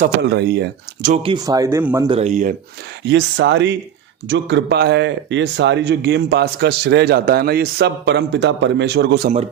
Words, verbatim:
सफल रही है, जो कि फ़ायदेमंद रही है। ये सारी जो कृपा है, ये सारी जो गेम पास का श्रेय जाता है ना, ये सब परमपिता परमेश्वर को समर्पित